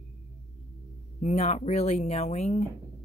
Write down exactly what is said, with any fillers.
not really knowing